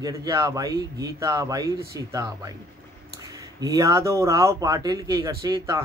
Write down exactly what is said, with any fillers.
गिरजाबाई, गीताबाई, सीताबाई। यादव राव पाटिल के घर से